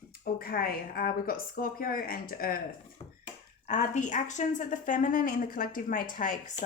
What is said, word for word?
Okay, uh, we've got Scorpio and Earth. Uh, the actions that the feminine in the collective may take. So